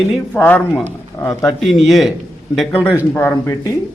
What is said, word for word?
form thirteen ఏ declaration form పెట్టి